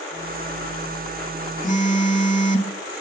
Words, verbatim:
(no speech)